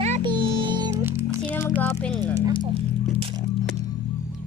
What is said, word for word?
natin. Sino mag-open nun? Ako.